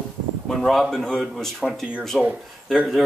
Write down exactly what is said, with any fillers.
when Robin Hood was twenty years old. There, there